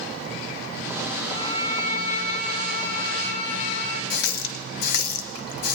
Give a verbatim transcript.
(no speech)